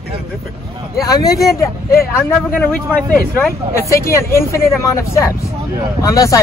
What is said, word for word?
Yeah, I'm making it, I'm never going to reach my face, right? It's taking an infinite amount of steps. Yeah. Unless I